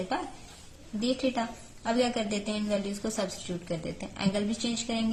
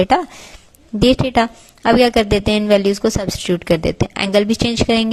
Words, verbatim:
Data D theta. अब क्या कर देते हैं, इन वैल्यूज को सब्स्टिट्यूट कर देते हैं, एंगल भी चेंज करेंगे